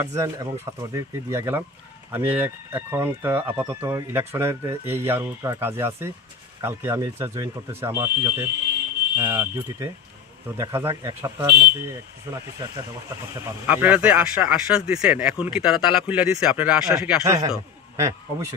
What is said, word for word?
Guardian এবং ছাত্রদেরকে দিয়ে গেলাম। আমি এখন আপাতত ইলেকশনের এই ইয়ারও কাজে আছি। কালকে আমি জয়েন করতেছি আমার ইয়েতে ডিউটিতে। তো দেখা যাক এক সপ্তাহের মধ্যে কিছু না কিছু একটা ব্যবস্থা করতে পারবো। আপনারা যে আশ্বাস দিয়েছেন এখন কি তারা তালা খুলে দিয়েছে? আপনারা আশ্বাসে কি আশ্বস্ত? হ্যাঁ অবশ্যই।